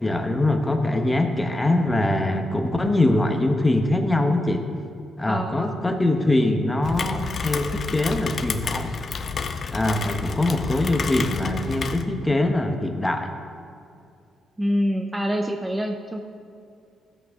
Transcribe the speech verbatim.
Dạ đúng rồi, có cả giá cả và cũng có nhiều loại du thuyền khác nhau đó chị. Ờ, Ờ. có có du thuyền nó theo thiết kế là truyền thống, à, và cũng có một số du thuyền là theo cái thiết kế là hiện đại. Ừm, à đây chị thấy đây,